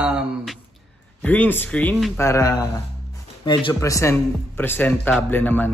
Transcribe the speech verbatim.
Um, green screen para medyo present presentable naman